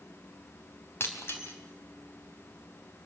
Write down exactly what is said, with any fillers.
(no speech)